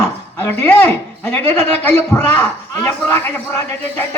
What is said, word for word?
அடடே அடடே கைய புறா கைய புறா கைய புறா